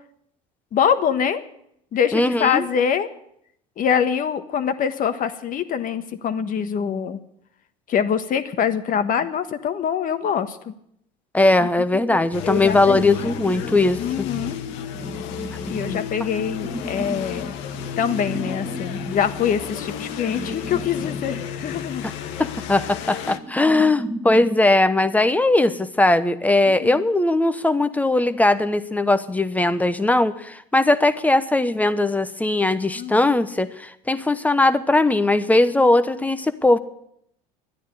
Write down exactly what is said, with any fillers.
bobo, né? Deixa de Uhum. fazer. E ali, o, quando a pessoa facilita, né? Assim, como diz o... Que é você que faz o trabalho. Nossa, é tão bom, eu gosto. É, é verdade. Eu Eu também já peguei. valorizo muito isso. Uhum. E eu já peguei é, também, né? Assim, já fui esse tipo de cliente que eu quis dizer. Pois é, mas aí é isso, sabe? É, eu não, não sou muito ligada nesse negócio de vendas, não, mas até que essas vendas assim à distância tem funcionado para mim, mas vez ou outra tem esse povo